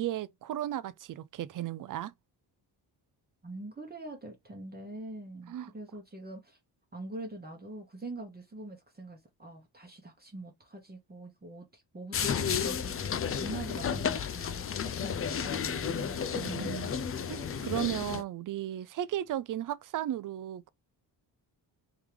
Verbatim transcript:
이게 코로나 같이 이렇게 되는 거야? 안 그래야 될 텐데. 그래서 지금 안 그래도 나도 그 생각 뉴스 보면서 그 생각했어. 아, 다시 낚시면 어떡하지? 이거 이거 어떻게 뭐부터 해야 되지? 생각이 많이 그러면 우리 세계적인 확산으로